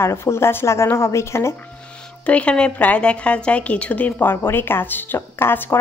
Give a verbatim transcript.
আরও ফুল গাছ লাগানো হবে এখানে। তো এখানে প্রায় দেখা যায় কিছুদিন পর পরই কাজ কাজ করা